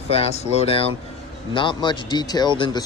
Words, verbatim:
Fast, slow down. Not much detailed in the